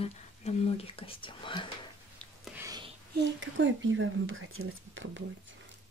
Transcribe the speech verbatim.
на многих костюмах. И какое пиво вам бы хотелось попробовать?